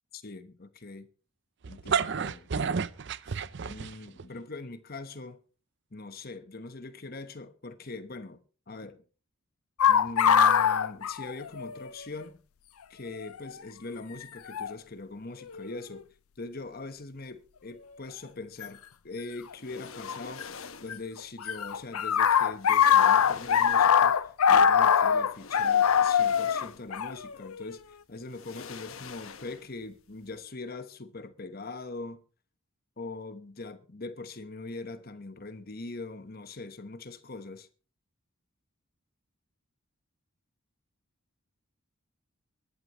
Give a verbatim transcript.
Sí, ok. Entiendo. Mm, por ejemplo, en mi caso, no sé, yo no sé yo qué hubiera hecho, porque, bueno, a ver, mm, sí había como otra opción que pues es lo de la música, que tú sabes que yo hago música y eso. Entonces yo a veces me he puesto a pensar eh, qué hubiera pasado, donde si yo, o sea, desde que decidí meterme en música, hubiera metido la ficha cien por ciento a la música. Entonces a veces me pongo a pensar como, puede que ya estuviera súper pegado o ya de por sí me hubiera también rendido, no sé, son muchas cosas.